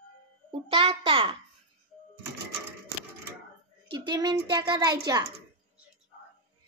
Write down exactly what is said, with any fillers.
उठा आता. किती मिनिट्या करायच्या?